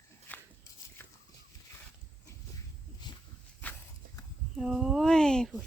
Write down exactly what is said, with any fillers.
โอ้ย